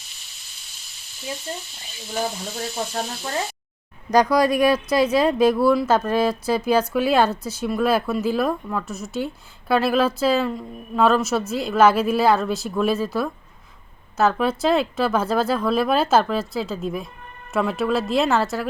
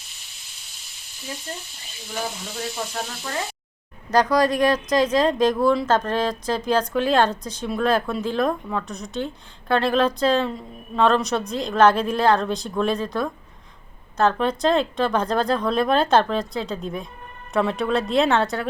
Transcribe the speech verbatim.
ঠিক আছে, এগুলো ভালো করে কষানোর পরে দেখো এদিকে হচ্ছে এই যে বেগুন, তারপরে হচ্ছে পেঁয়াজকলি আর হচ্ছে শিমগুলো এখন দিল, মটরশুঁটি, কারণ এগুলো হচ্ছে নরম সবজি, এগুলো আগে দিলে আরও বেশি গলে যেত। তারপর হচ্ছে একটু ভাজা ভাজা হলে পরে তারপরে হচ্ছে এটা দিবে, টমেটোগুলো দিয়ে নাড়াচাড়া